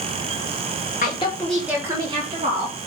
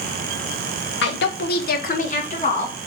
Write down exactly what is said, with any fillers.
I don't believe they're coming after all.